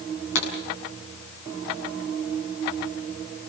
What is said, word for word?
(no speech)